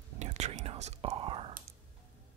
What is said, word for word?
neutrinos are